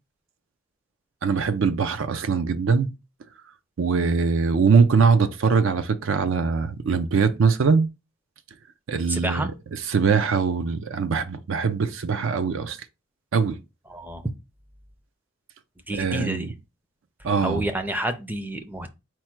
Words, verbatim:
انا بحب البحر اصلا جدا و... وممكن اقعد اتفرج على فكرة على الاولمبياد مثلا. ال- سباحة. السباحة وال... انا بحب بحب السباحة قوي اصلا، قوي. اه، دي جديدة اه, دي. او آه. يعني حد ي- مهت...